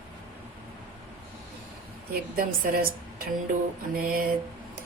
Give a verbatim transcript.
એકદમ સરસ ઠંડુ અને